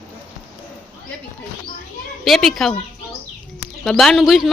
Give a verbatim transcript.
peppy ખાવું બાબાનું પૂછ